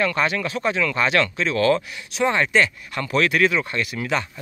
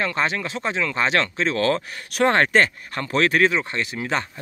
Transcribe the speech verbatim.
과정과 솎아주는 과정, 그리고 수확할 때 한번 보여드리도록 하겠습니다.